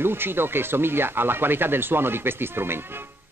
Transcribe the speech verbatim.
lucido che somiglia alla qualità del suono di questi strumenti.